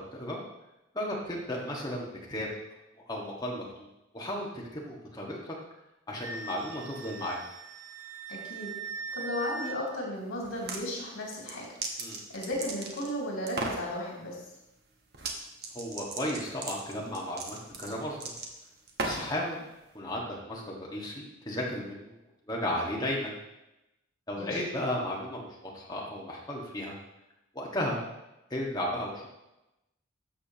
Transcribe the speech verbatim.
تقرا، جرّب تبدأ مثلًا بكتاب أو مقال مكتوب، وحاول تكتبه بطريقتك عشان المعلومة تفضل معاك. أكيد. طب لو عندي أكتر من مصدر بيشرح نفس الحاجة، إمم. أذاكر من كله والّا أركّز على واحد بس؟ هو كويس طبعًا تجمّع معلومات من كذا مصدر، بس حاول يكون عندك مصدر رئيسي تذاكر منه وتراجع عليه دايمًا. لو ماشي. لقيت بقى معلومة مش واضحة أو محتار فيها، وقتها ارجع بقى وشوف.